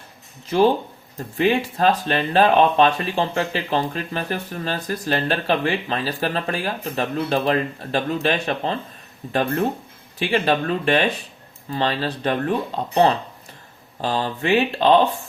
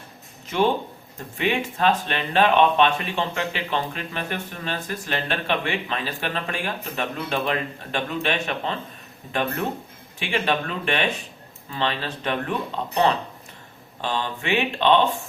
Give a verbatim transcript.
जो वेट था स्लेंडर और पार्शियली कॉम्पैक्टेड कंक्रीट में से उसमें से स्लेंडर का वेट माइनस करना पड़ेगा, तो W double W dash upon W, ठीक है, W dash minus W upon weight of